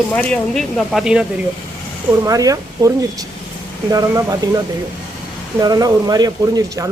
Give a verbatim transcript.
ஒரு மாதிரியா வந்து இந்த பார்த்தீங்கன்னா தெரியும், ஒரு மாதிரியா பொரிஞ்சிருச்சு. இந்த இடம் தான் பார்த்தீங்கன்னா தெரியும், இந்த இடம் தான் ஒரு மாதிரியா பொரிஞ்சிருச்சு.